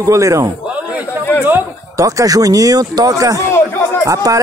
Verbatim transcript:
Goleirão. Toca Juninho, toca. Aparece.